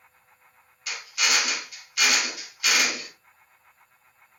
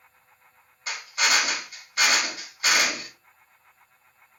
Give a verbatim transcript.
(no speech)